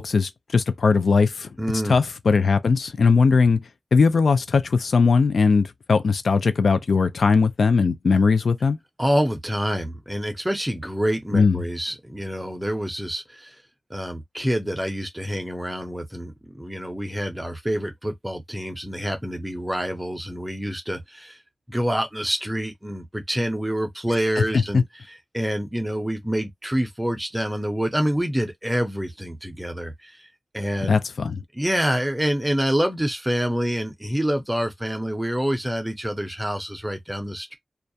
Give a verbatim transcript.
is just a part of life. Mm. It's tough, but it happens. And I'm wondering, have you ever lost touch with someone and felt nostalgic about your time with them and memories with them? All the time, and especially great Mm. memories. You know, there was this um, kid that I used to hang around with, and you know, we had our favorite football teams, and they happened to be rivals, and we used to go out in the street and pretend we were players, and and you know, we've made tree forts down in the wood. I mean, we did everything together, and That's fun. yeah, and and I loved his family, and he loved our family. We were always at each other's houses right down the street.